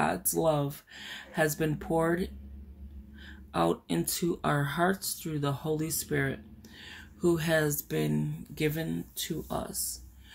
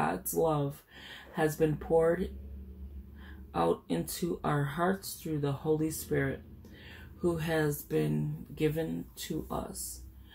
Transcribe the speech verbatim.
God's love has been poured out into our hearts through the Holy Spirit, who has been given to us.